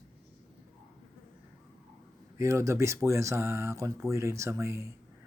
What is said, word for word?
Pero the best po yan sa kon po rin sa may